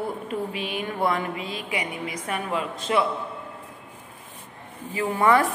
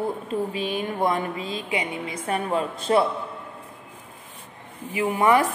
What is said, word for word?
to win one week animation workshop. You must